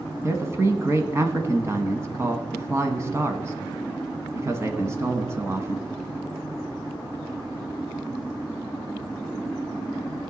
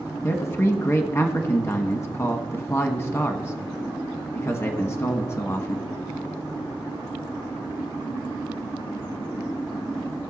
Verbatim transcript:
They're the three great African diamonds called the Flying Stars, because they've been stolen so often.